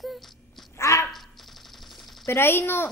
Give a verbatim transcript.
Ah. Pero ahí no...